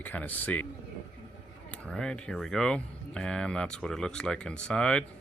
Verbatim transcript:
kind of see. All right, here we go, and that's what it looks like inside.